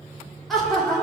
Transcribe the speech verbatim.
(no speech)